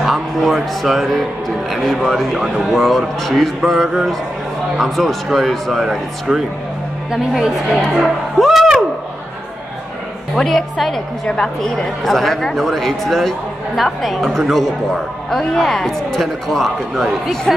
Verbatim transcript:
I'm more excited than anybody on the world of cheeseburgers. I'm so straight excited I can scream. Let me hear you scream. Woo! What are you excited because you're about to eat it? Because I haven't, you know what I ate today? Nothing. A granola bar. Oh yeah. It's ten o'clock at night. Because